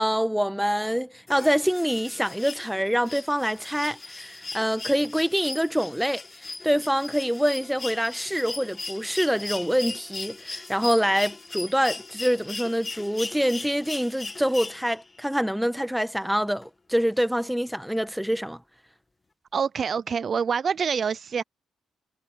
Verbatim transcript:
呃，我们要在心里想一个词儿，让对方来猜。呃，可以规定一个种类，对方可以问一些回答是或者不是的这种问题，然后来逐段，就是怎么说呢，逐渐接近最最后猜，看看能不能猜出来想要的，就是对方心里想的那个词是什么。OK OK，我玩过这个游戏。